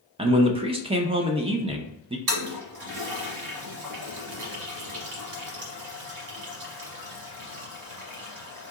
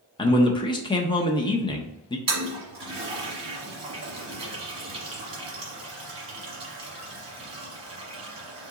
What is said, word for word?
And when the priest came home in the evening, the...